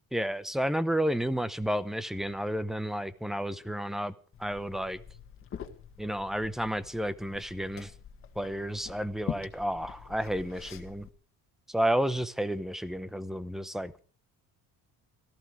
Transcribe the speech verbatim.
Yeah, so I never really knew much about Michigan other than, like, when I was growing up, I would, like you know, every time I'd see, like, the Michigan players, I'd be like, "Aw, I hate Michigan." So I always just hated Michigan 'cause of just, like